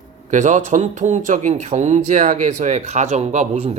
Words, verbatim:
그래서 전통적인 경제학에서의 가정과 모순돼요.